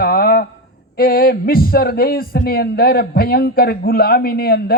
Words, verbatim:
એ મિસ્ર દેશની અંદર ભયંકર ગુલામીની અંદર